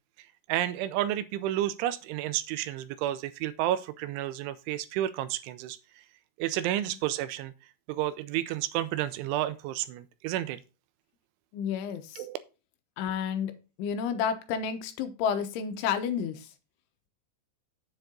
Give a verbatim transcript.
And, and ordinary people lose trust in institutions because they feel powerful criminals, you know, face fewer consequences. It's a dangerous perception because it weakens confidence in law enforcement, isn't it? Yes. And, you know, that connects to policing challenges.